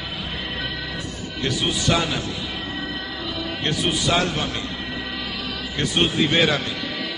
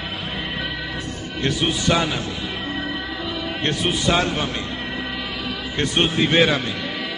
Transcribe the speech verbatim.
Jesús, sáname. Jesús, sálvame. Jesús, libérame.